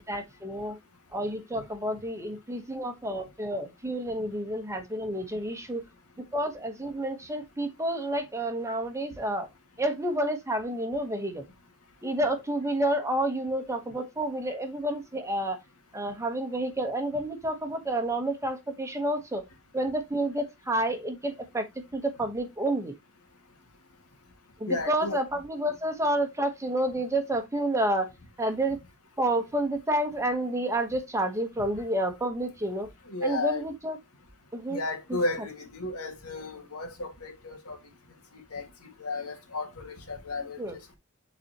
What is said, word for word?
That's you know, or you talk about the increasing of uh, fu- fuel and diesel has been a major issue because, as you mentioned, people like uh, nowadays, uh, everyone is having you know vehicle, either a two wheeler or you know talk about four wheeler. Everyone is uh, uh, having vehicle, and when we talk about uh, normal transportation also, when the fuel gets high, it gets affected to the public only Yeah, I because think uh, public buses or trucks, you know, they just uh, fuel, uh, uh, they for full the tanks and they are just charging from the uh, public, you know. And when yeah, we talk, yeah, I do agree with you. As uh, bus operators or basically taxi drivers, auto rickshaw drivers, mm-hmm. just